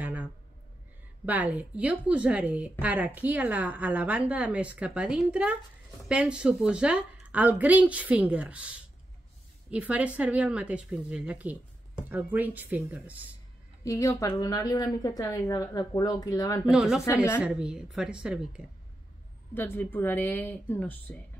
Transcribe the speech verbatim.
Vale, jo posaré ara aquí a la, a la banda més cap a dintre, penso posar el Grinch Fingers i faré servir el mateix pinzell aquí, el Grinch Fingers. I jo per donar-li una miqueta de, de color aquí davant, no, no faré servir, faré servir què? Doncs li posaré, no sé,